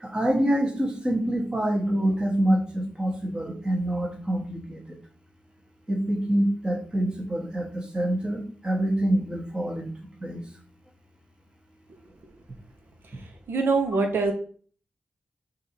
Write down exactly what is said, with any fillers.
The idea is to simplify growth as much as possible and not complicate it. If we keep that principle at the center, everything will fall into place. You know what else?